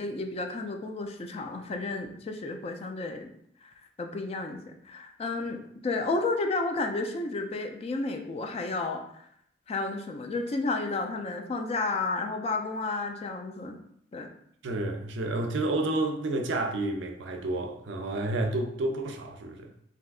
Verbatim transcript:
也比较看重工作时长，反正确实会相对呃不一样一些。嗯，对，欧洲这边我感觉甚至比比美国还要还要那什么，就是经常遇到他们放假啊，然后罢工啊这样子。对，是是，我听说欧洲那个假比美国还多，然后还还多多不少，是不是？